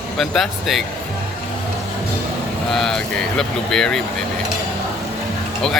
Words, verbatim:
Fantastic. Ah, okay. Ila blueberry man ini. Og